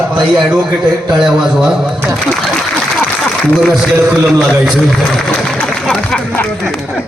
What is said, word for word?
ताई ॲडव्होकेट आहे, टाळ्या वाजवा. उगाच नसलेलं कलम लागायचं.